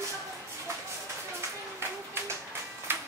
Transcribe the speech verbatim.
(no speech)